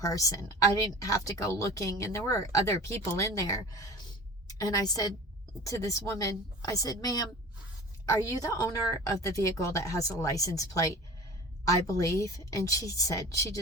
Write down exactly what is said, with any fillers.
person. I didn't have to go looking, and there were other people in there. And I said to this woman, I said, ma'am, are you the owner of the vehicle that has a license plate, I believe? And she said, she just